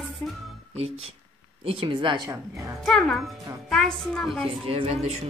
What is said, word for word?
İlk. İkimiz de açalım ya. Tamam. Tamam. Ben şundan başlayacağım. Ben de şunu